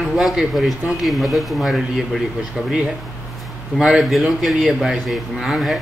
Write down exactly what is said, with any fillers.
हुआ कि फरिश्तों की मदद तुम्हारे लिए बड़ी खुशखबरी है, तुम्हारे दिलों के लिए बाइस इत्मीनान है।